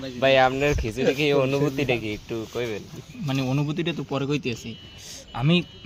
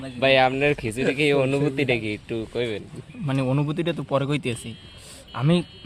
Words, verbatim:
ভাই আপনার খিচুড়ি কি অনুভূতিটা কি একটু কইবেন? মানে অনুভূতিটা তো পরে কইতেছি আমি